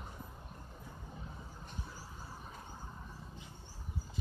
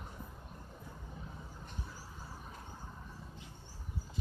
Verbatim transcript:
(no speech)